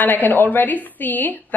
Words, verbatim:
And I can already see